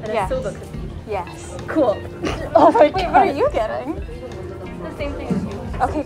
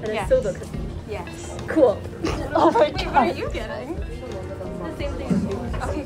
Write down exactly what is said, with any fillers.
but yes. I still don't have Yes. Cool. Oh my Wait, God. What are you getting? The same thing. Okay.